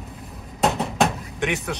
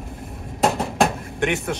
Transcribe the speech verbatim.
триста